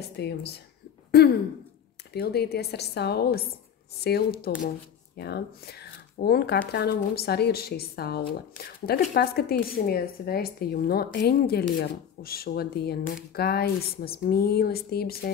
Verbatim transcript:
vēstījums pildīties ar saules siltumu. Ja? Un katrā no mums arī ir šī saule. Un tagad paskatīsimies vēstījumu no eņģeļiem uz šo dienu. Gaismas, mīlestības